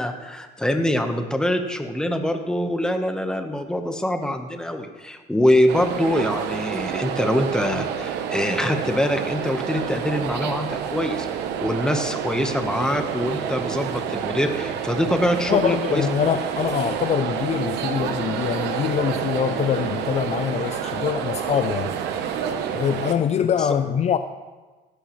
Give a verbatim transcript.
فاهمني؟ يعني من طبيعة شغلنا برضه لا، لا، لا، لا، الموضوع ده صعب عندنا أوي. وبرضه يعني أنت لو أنت آآ خدت بالك أنت قُلت لي التقدير المعنوي عندك كويس، والناس كويسة معاك وأنت مضبّط المدير، فدي طبيعة شغلك طبعًا، كويسة. يعني أنا أنا أعتبر مدير المفروض ي يعني المدير ده المفروض اللي هو طالع طالع معايا رئيس الشركات إحنا أصحاب يعني، طيب أنا مدير بقى على بالضبط. مجموعة